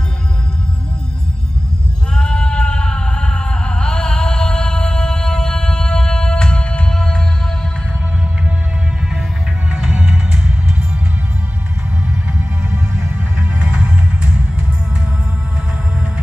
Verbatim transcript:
(no speech)